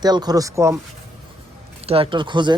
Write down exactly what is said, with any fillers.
তেল খরচ কম ট্রাক্টর খোঁজেন